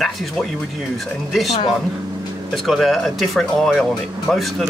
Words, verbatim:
That is what you would use, and this wow. one has got a, a different eye on it. Most of the